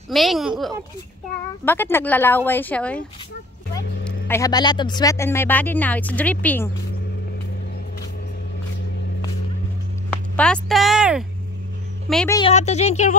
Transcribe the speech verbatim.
Ming, bakit naglalaway siya, oy? I have a lot of sweat in my body now. It's dripping. Pastor, maybe you have to drink your water.